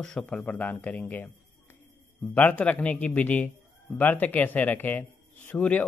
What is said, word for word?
शुभ फल प्रदान करेंगे। व्रत रखने की विधि। व्रत कैसे रखें? सूर्य